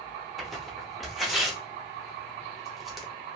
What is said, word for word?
(no speech)